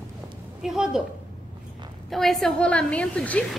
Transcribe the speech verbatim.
E rodou. Então esse é o rolamento de